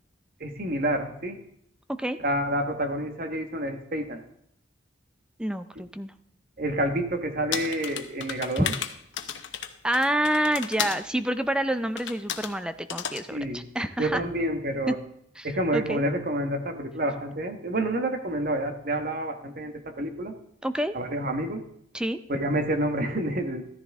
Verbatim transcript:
Es similar, ¿sí? Ok, La, la protagoniza Jason Statham. no, creo que no. El calvito que sale en Megalodón. Ah, ya, sí, porque para los nombres soy súper mala, te confieso, Bracha. Sí, yo también, pero es como, como Ok, le recomendé esta película a bastante gente. Bueno, no la recomendó, ya le hablaba bastante gente de esta película, ok, a varios amigos. sí. Pues ya me sé el nombre del,